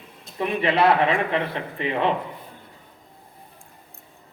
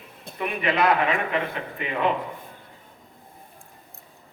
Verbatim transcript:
तुम जलाहरण कर सकते हो।